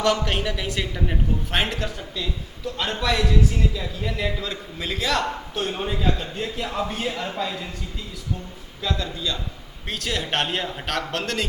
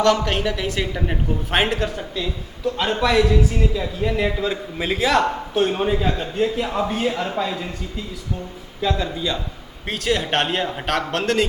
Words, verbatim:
अब हम कहीं ना कहीं से इंटरनेट को फाइंड कर सकते हैं। तो अरपा एजेंसी ने क्या किया, नेटवर्क मिल गया तो इन्होंने क्या कर दिया कि अब ये अरपा एजेंसी थी इसको क्या कर दिया, पीछे हटा लिया, हटा बंद नहीं